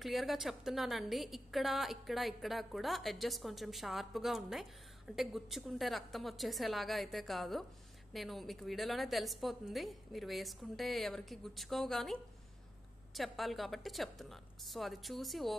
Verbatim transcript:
క్లియర్గా చెప్తున్నానండి. ఇక్కడ ఇక్కడ ఇక్కడ కూడా ఎడ్జెస్ కొంచెం షార్ప్గా ఉన్నాయి, అంటే గుచ్చుకుంటే రక్తం వచ్చేసేలాగా అయితే కాదు. నేను మీకు వీడియోలోనే తెలిసిపోతుంది, మీరు వేసుకుంటే ఎవరికి గుచ్చుకోవు కానీ చెప్పాలి కాబట్టి చెప్తున్నాను. సో అది చూసి